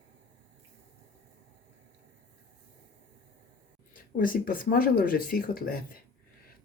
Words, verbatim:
Ось і посмажила вже всі котлети.